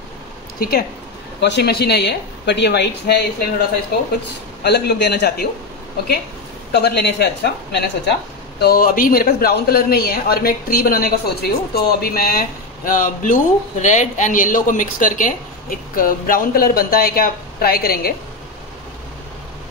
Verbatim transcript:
ठीक है, washing machine है ये, बट ये वाइट है इसलिए थोड़ा सा इसको कुछ अलग लुक देना चाहती हूँ। ओके, कवर लेने से अच्छा मैंने सोचा। तो अभी मेरे पास ब्राउन कलर नहीं है और मैं एक ट्री बनाने का सोच रही हूँ, तो अभी मैं ब्लू, रेड एंड येलो को मिक्स करके एक ब्राउन कलर बनता है क्या ट्राई करेंगे।